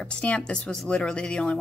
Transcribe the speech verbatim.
stamp. This was literally the only one